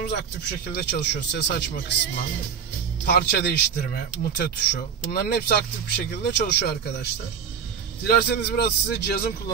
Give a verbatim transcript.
aktif şekilde çalışıyor. Ses açma kısmı, parça değiştirme, mute tuşu. Bunların hepsi aktif bir şekilde çalışıyor arkadaşlar. Dilerseniz biraz size cihazın kullanımı